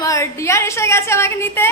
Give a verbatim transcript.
Deer এসে গেছে আমাকে নিতে।